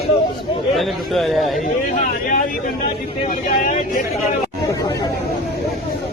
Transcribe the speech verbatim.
ਇਹਨੇ ਟੁੱਟਿਆ ਰਿਹਾ ਇਹ ਹਾਰਿਆ ਵੀ ਬੰਦਾ ਜਿੱਤੇ ਵਰਗਾ ਆਇਆ ਜਿੱਤ